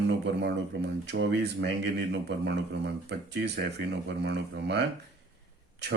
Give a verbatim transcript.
નું પરમાણુ ક્રમાંક ચોવીસ, મેંગેનીઝનું પરમાણુ ક્રમાંક પચીસ, એફીનું પરમાણુ ક્રમાંક